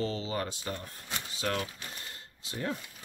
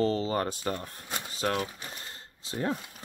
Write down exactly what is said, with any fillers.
whole lot of stuff. So, so yeah.